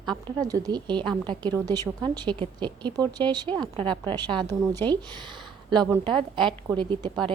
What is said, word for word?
আপনারা যদি এই আমটাকে রোদে শুকান সেক্ষেত্রে এই পর্যায়ে এসে আপনারা আপনার স্বাদ অনুযায়ী লবণটা অ্যাড করে দিতে পারেন।